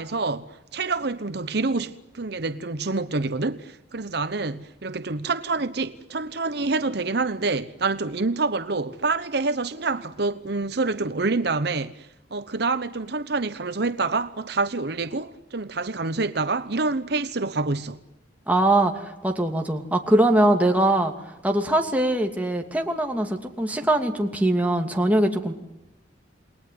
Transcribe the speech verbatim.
그래서 체력을 좀 더 기르고 싶은 게 내 좀 주목적이거든? 그래서 나는 이렇게 좀 천천히 찍, 천천히 해도 되긴 하는데 나는 좀 인터벌로 빠르게 해서 심장 박동수를 좀 올린 다음에 어, 그 다음에 좀 천천히 감소했다가 어, 다시 올리고 좀 다시 감소했다가 이런 페이스로 가고 있어. 아, 맞아, 맞아. 아, 그러면 내가, 나도 사실 이제 퇴근하고 나서 조금 시간이 좀 비면 저녁에 조금